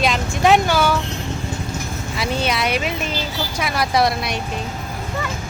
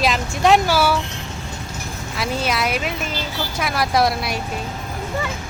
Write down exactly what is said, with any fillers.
ही आमची धन्नो आणि आहे बिल्डिंग. खूप छान वातावरण आहे इथे.